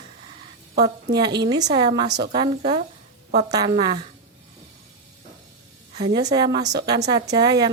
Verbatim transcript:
Potnya ini saya masukkan ke pot tanah. Hanya saya masukkan saja yang